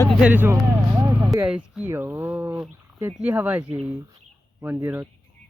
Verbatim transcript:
কি হ'ব তেতলি খাবা আহিছে মন্দিৰত